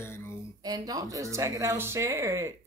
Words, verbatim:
channel. And don't just check it out, share it.